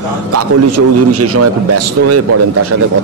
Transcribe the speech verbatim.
কাকলি চৌধুরী সেই সময় খুব ব্যস্ত হয়ে পড়েন, তার সাথে